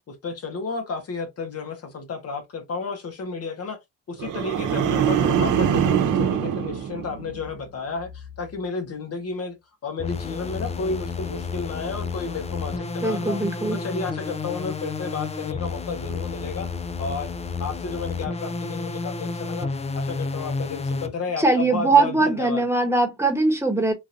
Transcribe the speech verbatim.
उस पे चलूँगा और काफ़ी हद तक जो है मैं सफलता प्राप्त कर पाऊँ और सोशल मीडिया का ना उसी तरीके से निश्चिंत आपने जो है बताया है, ताकि मेरे ज़िंदगी में और मेरे जीवन में ना कोई मुझको मुश्किल ना आए और कोई मेरे को मानसिक तनाव ना बिल्कुल, हो। तो बिल्कुल। चलिए आशा करता हूँ हमें फिर से बात करने का मौका ज़रूर मिलेगा और आपसे जो मैंने ज्ञान प्राप्त किया मुझे काफ़ी अच्छा लगा। आशा करता हूँ आपका दिन सुखद रहे। आपका चलिए बहुत-बहुत बहुत बहुत धन्यवाद। धन्यवाद। आपका दिन शुभ रहे।